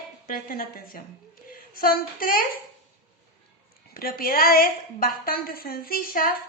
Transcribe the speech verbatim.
presten atención. Son tres propiedades bastante sencillas